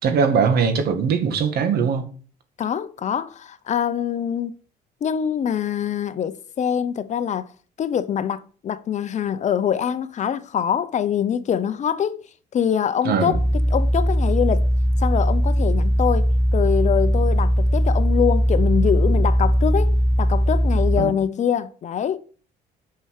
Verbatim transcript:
Chắc là bà Huyền chắc bà cũng biết một số cái mà đúng không? Có có. Ờm, nhưng mà để xem, thực ra là cái việc mà đặt đặt nhà hàng ở Hội An nó khá là khó, tại vì như kiểu nó hot ấy. Thì ờ, ông Ờ. chốt cái ông chốt cái ngày du lịch, xong rồi ông có thể nhắn tôi, rồi rồi tôi đặt trực tiếp cho ông luôn, kiểu mình giữ mình đặt cọc trước ấy, đặt cọc trước ngày giờ này kia đấy.